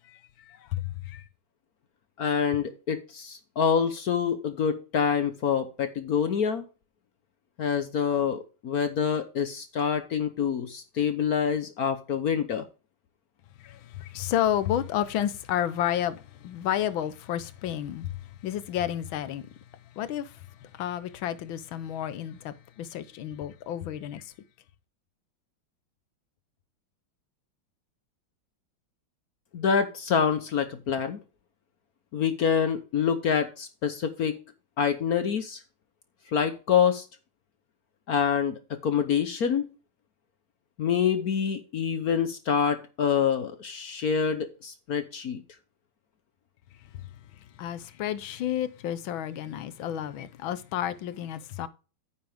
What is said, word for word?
And it's also a good time for Patagonia as the weather is starting to stabilize after winter. So both options are viab- viable for spring. This is getting exciting. What if uh, we try to do some more in-depth research in both over the next week? That sounds like a plan. We can look at specific itineraries, flight cost, and accommodation. Maybe even start a shared spreadsheet. A spreadsheet, you're so organized. I love it. I'll start looking at some.